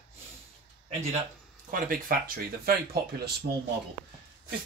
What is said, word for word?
ended up quite a big factory, the very popular small model.